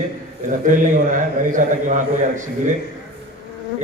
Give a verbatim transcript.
ऐसा फेल नहीं होना है। मैं नहीं चाहता कि वहाँ कोई आरक्षित गिरे।